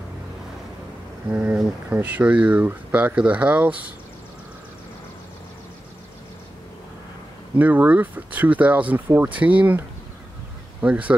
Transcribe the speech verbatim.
And I'm going to show you the back of the house. New roof, two thousand fourteen. Like I said,